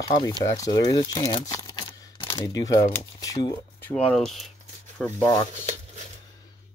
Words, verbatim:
hobby pack, so there is a chance. They do have two two autos per box.